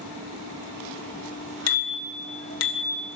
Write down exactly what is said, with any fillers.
(no speech)